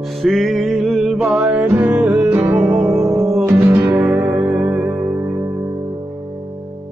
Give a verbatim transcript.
silba en el